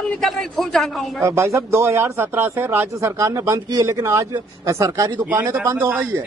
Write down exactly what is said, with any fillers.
निकल रही खूब जहाँ में। भाई साहब दो हजार सत्रह से राज्य सरकार ने बंद की है, लेकिन आज सरकारी दुकानें तो बंद हो गई है।